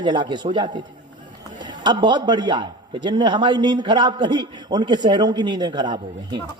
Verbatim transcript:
जला के सो जाते थे। अब बहुत बढ़िया है कि जिनने हमारी नींद खराब करी उनके शहरों की नींदें खराब हो गई।